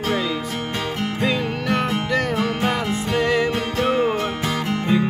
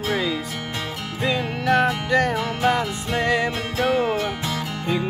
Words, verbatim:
race. Been knocked down by the slamming door.